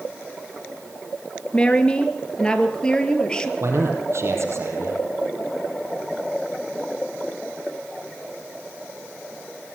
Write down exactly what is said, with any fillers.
Marry me, and I will clear you a short... Why not? She asks excitedly.